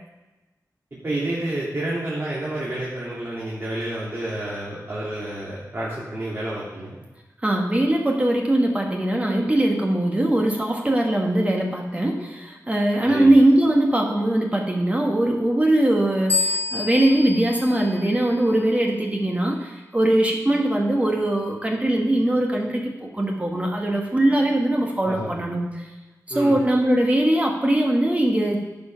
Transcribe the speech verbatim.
இப்ப இதே இது திறன்கள்லாம் எந்த மாரி வேலை திறன்கள நீங்க இந்த வேலையில வந்து அதுல ட்ரான்ஸ்ஃபர் பண்ணி வேலை பார்த்தீங்க? ஆ வேலை பொறுத்தவரைக்கும் வந்து பார்த்தீங்கன்னா, நான் ஐடில இருக்கும்போது ஒரு சாஃப்ட்வேர்ல வந்து வேலை பார்த்தேன். அ ஆனா சரி. வந்து இங்க வந்து பார்க்கும்போது வந்து பார்த்தீங்கன்னா, ஒரு ஒவ்வொரு அ வேலையுமே வித்தியாசமா இருந்தது. ஏன்னா வந்து ஒரு வேலை எடுத்துட்டீங்கன்னா, ஒரு ஷிப்மெண்ட் வந்து ஒரு கண்ட்ரிலருந்து இன்னொரு கண்ட்ரிக்கு போ கொண்டு போகணும். அதோட ஃபுல்லாவே வந்து நம்ம ஃபாலோ ஆஹா. பண்ணணும். ஸோ ம். நம்மளோட வேலைய அப்படியே வந்து இங்க